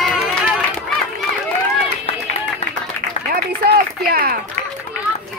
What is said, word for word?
Gabi Sofia.